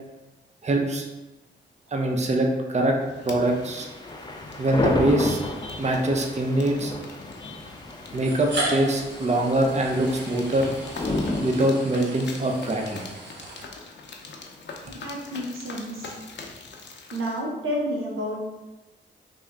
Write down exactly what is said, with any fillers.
helps, I mean, select correct products when the base matches skin needs. Makeup stays longer and looks smoother without melting or cracking. That makes sense. Now tell me about